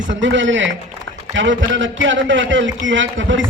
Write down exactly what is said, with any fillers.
संधी मिळालेली आहे, त्यामुळे त्यांना नक्की आनंद वाटेल की ह्या कबड्डी